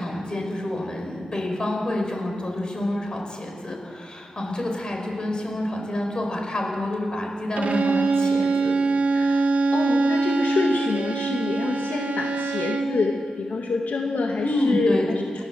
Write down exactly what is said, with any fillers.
常见，就是我们北方会这么做，就是西红柿炒茄子。啊，这个菜就跟西红柿炒鸡蛋做法差不多，就是把鸡蛋换成茄子。哦，那这个顺序呢，是也要先把茄子，比方说蒸了还是、嗯、还是